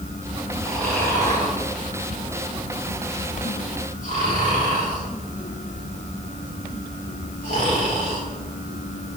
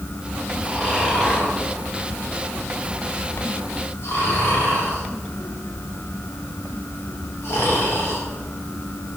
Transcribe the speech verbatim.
(no speech)